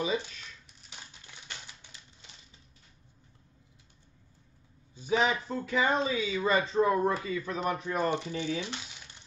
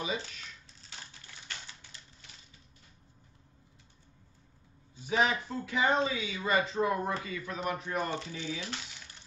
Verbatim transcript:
Zach Fucale, retro rookie for the Montreal Canadiens.